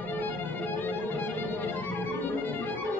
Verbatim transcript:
(no speech)